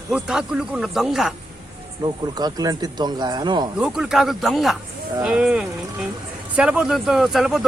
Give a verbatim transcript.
నువ్వు కాకులుకున్న దొంగ. లోకులు కాకులు అంటే దొంగ. లోకులు కాకులు దొంగ. సెలవు సెలవు